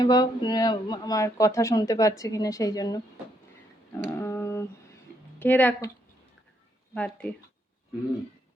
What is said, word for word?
বা আমার কথা শুনতে পাচ্ছে কিনা সেই জন্য খেয়ে দেখো ভাত দিয়ে।